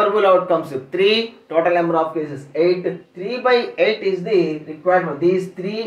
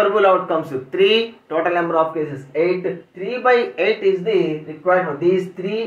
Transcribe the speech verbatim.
Observable outcomes three, total number of cases eight. three by eight is the requirement. These three